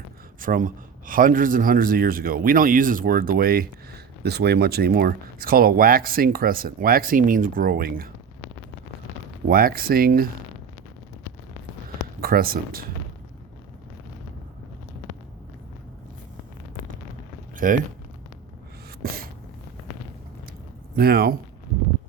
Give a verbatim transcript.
from hundreds and hundreds of years ago. We don't use this word the way this way much anymore. It's called a waxing crescent. Waxing means growing. Waxing crescent. Okay. Now,